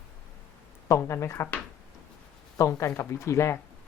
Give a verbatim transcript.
ตรงกันไหมครับตรงกันกับวิธีแรก